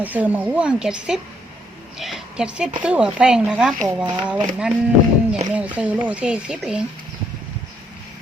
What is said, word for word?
ซื้อมาว่างเจ็ดสิบเจ็ดสิบซื้อว่าแพงนะคะเพราะว่าวันนั้นอย่าแมวซื้อโลเจ็ดสิบเอง